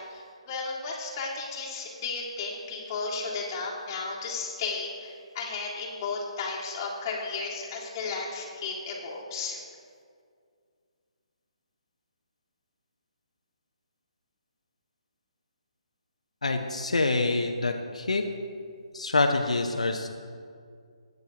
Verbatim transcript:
Well, what strategies do you think people should adopt now to stay ahead in both types of careers as the landscape evolves? I'd say the key strategies are